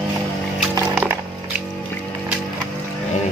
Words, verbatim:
(no speech)